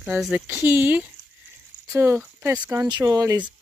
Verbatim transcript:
because the key to pest control is